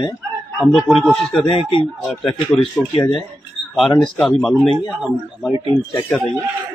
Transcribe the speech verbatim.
हम लोग पूरी कोशिश कर रहे हैं कि ट्रैफिक को रिस्टोर किया जाए। कारण इसका अभी मालूम नहीं है, हम हमारी टीम चेक कर रही है।